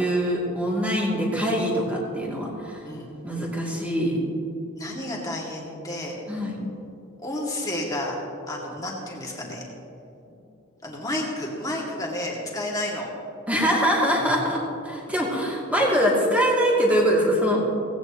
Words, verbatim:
オンラインで会議とかっていうのは難しい。何が大変って、はい、音声があのなんていうんですかね、あのマイクマイクがね使えないの。でもマイクが使えないってどういうことですか？その